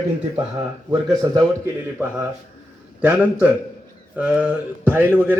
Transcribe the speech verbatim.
भिंती पहा, वर्ग सजावट केलेली पहा, त्यानंतर फाईल वगैरे